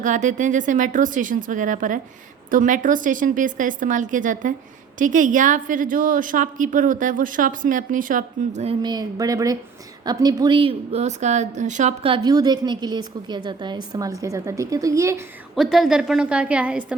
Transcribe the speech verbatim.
लगा देते हैं, जैसे मेट्रो स्टेशन वगैरह पर है तो मेट्रो स्टेशन पे इसका इस्तेमाल किया जाता है, ठीक है। या फिर जो शॉपकीपर होता है वो शॉप्स में अपनी शॉप में बड़े बड़े अपनी पूरी उसका शॉप का व्यू देखने के लिए इसको किया जाता है, इस्तेमाल किया जाता है, ठीक है। तो ये उत्तल दर्पणों का क्या है इस्तेमाल